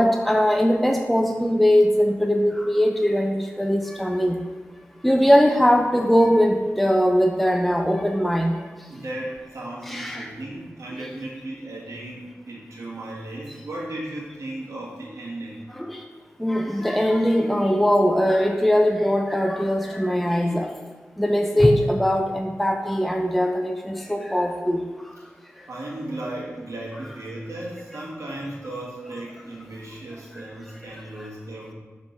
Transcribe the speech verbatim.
But uh, in the best possible way, it's incredibly creative and visually stunning. You really have to go with uh, with an uh, open mind. That sounds intriguing. I'm definitely adding it to my list. What did you think of the ending? Mm, the ending, uh, wow, uh, it really brought uh, tears to my eyes. The message about empathy and uh, connection is so powerful. I am glad glad to hear that. Sometimes those big ambitious films can lose their